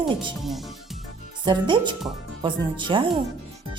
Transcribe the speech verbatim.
речення. Сердечко позначає,